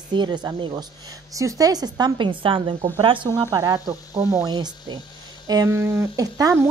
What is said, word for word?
decirles, amigos, si ustedes están pensando en comprarse un aparato como este, eh, está muy